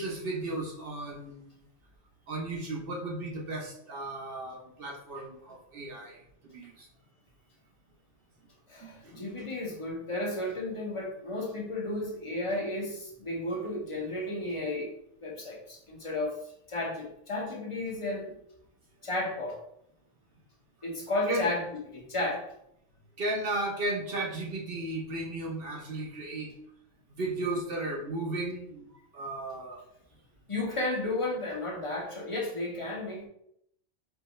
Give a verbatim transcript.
Just videos on on YouTube, what would be the best uh, platform of A I to be used? G P T is good. There are certain things, but most people do is A I is they go to generating A I websites instead of Chat. ChatGPT is a chatbot. It's called Can ChatGPT. Chat. can uh, can ChatGPT Premium actually create videos that are moving? Uh, You can do it. I'm not that sure. Yes, they can make